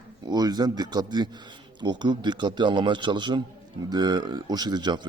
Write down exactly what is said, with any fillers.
O yüzden dikkatli okuyup dikkatli anlamaya çalışın. De, o şekilde cevap verin.